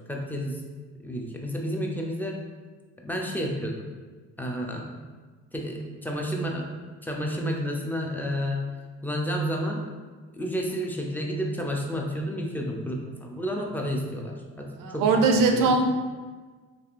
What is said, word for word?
Kapitalist bir ülke. Mesela bizim ülkemizde ben şey yapıyordum. Aaa, te çamaşır ma çamaşır makinesine, eee, kullanacağım zaman ücretsiz bir şekilde gidip çamaşırımı atıyordum, yıkıyordum, kuruttum falan. Buradan o parayı istiyorlar. Hadi çok Orada jeton